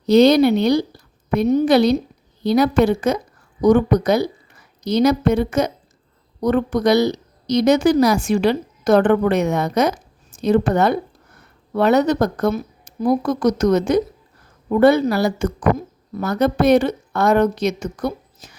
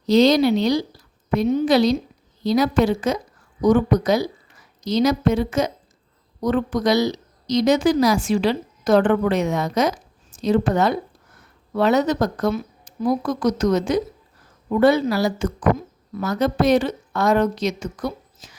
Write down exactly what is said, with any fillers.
ஏனெனில் பெண்களின் இனப்பெருக்க உறுப்புகள் இனப்பெருக்க உறுப்புகள் இடது நாசியுடன் தொடர்புடையதாக இருப்பதால் வலது பக்கம் மூக்கு குத்துவது உடல் நலத்துக்கும் மகப்பேறு ஆரோக்கியத்துக்கும்